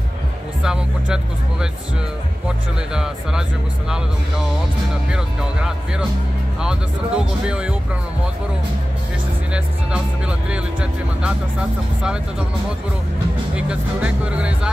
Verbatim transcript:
U samom početku smo već počeli da sarađujemo sa Naledom kao opština Pirot, kao grad Pirot, a onda sam dugo bio i u upravnom odboru, više se ne sjećam da li su bila tri ili četiri mandata, sad sam u savjetodavnom odboru i kad ste u nekoj organizaciji